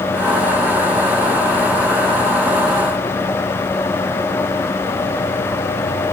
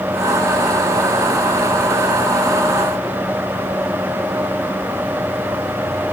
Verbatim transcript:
(no speech)